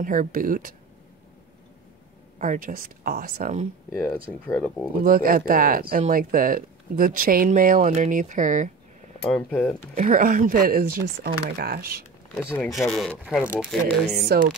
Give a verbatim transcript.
and her boot are just awesome. Yeah, it's incredible. Look, Look at that, at that. and like the the chainmail underneath her armpit. Her armpit is just, oh my gosh. It's an incredible, incredible figurine. It is so